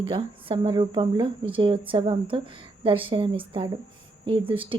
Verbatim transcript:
సమరూపంలో విజయోత్సవంతో దర్శనమిస్తాడు. ఈ దృష్టి